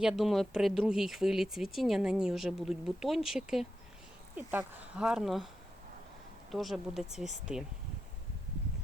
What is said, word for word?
Я думаю, при другій хвилі цвітіння на ній вже будуть бутончики. І так гарно теж буде цвісти.